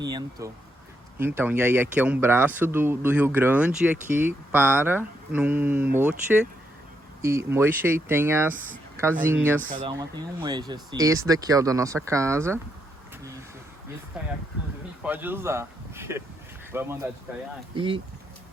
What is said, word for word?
Então, e aí aqui é um braço do, do Rio Grande e aqui para num moche e, moche, e tem as casinhas. Cada uma tem um moche, assim. Esse daqui é o da nossa casa. Isso. E esse caiaque, inclusive, a gente pode usar. Vai mandar de caiaque? E